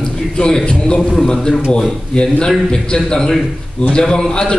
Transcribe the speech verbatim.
일종의 총독부를 만들고 옛날 백제 땅을 의자방 아들